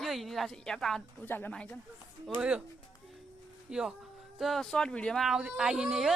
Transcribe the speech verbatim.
यो हिँडिरहेको छ यता उचालेर माइछ यो यो त्यो सर्ट भिडियोमा आउँदै आइने यो